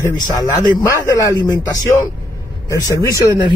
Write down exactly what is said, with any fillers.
revisarla. Además de la alimentación, el servicio de energía